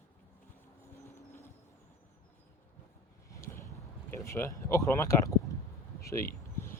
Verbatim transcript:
Pierwsze, ochrona karku, szyi.